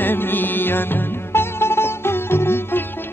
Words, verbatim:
أميا